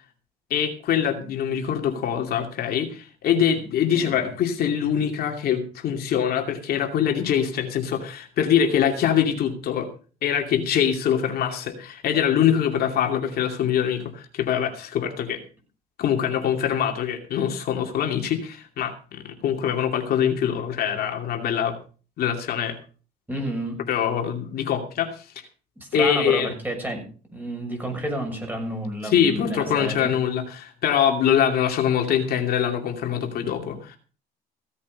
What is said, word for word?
e quella di non mi ricordo cosa, ok? Ed è- e diceva questa è l'unica che funziona perché era quella di Jace, cioè nel senso per dire che la chiave di tutto era che Jace lo fermasse ed era l'unico che poteva farlo perché era il suo migliore amico, che poi vabbè si è scoperto che comunque hanno confermato che non sono solo amici, ma mm, comunque avevano qualcosa in più loro, cioè era una bella relazione Mhm. proprio di coppia. Strano però E perché, cioè, mh, di concreto non c'era nulla sì, mh, nella purtroppo non c'era serie. nulla, però lo l'hanno lasciato molto intendere e l'hanno confermato poi dopo.